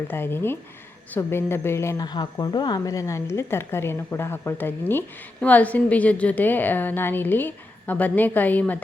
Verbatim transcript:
ಹಾಕ್ಕೊಳ್ತಾ ಇದ್ದೀನಿ. ಸೊ ಬೆಂದ ಬೇಳೆನ ಹಾಕ್ಕೊಂಡು ಆಮೇಲೆ ನಾನಿಲ್ಲಿ ತರಕಾರಿಯನ್ನು ಕೂಡ ಹಾಕ್ಕೊಳ್ತಾ ಇದ್ದೀನಿ. ನೀವು ಹಲಸಿನ ಬೀಜದ ಜೊತೆ ನಾನಿಲ್ಲಿ ಬದನೆಕಾಯಿ ಮತ್ತು